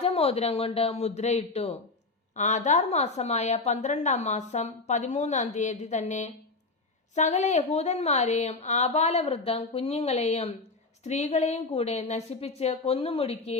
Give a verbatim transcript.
മോതിരം കൊണ്ട് മുദ്രയിട്ടു. ആദാർ മാസമായ പന്ത്രണ്ടാം മാസം പതിമൂന്നാം തീയതി തന്നെ സകല യഹൂദന്മാരെയും ആബാലവൃദ്ധം കുഞ്ഞുങ്ങളെയും സ്ത്രീകളെയും കൂടെ നശിപ്പിച്ച് കൊന്നുമുടുക്കി